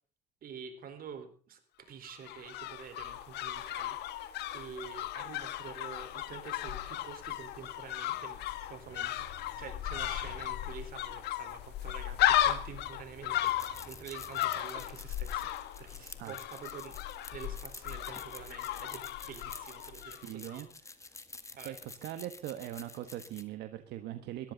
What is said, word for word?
E quando s- capisce che i suoi poteri non fondamentali e arriva a poterlo intenta essere in più posti contemporaneamente, famosamente. Cioè c'è una scena in cui lei salva, salva quattro ragazzi contemporaneamente, mentre lei intanto salva anche se stessa, perché si Ah, sposta proprio nello spazio e nel tempo con la mente, ed è bellissimo, se lo figo. Vabbè. Ecco, Scarlett è una cosa simile, perché anche lei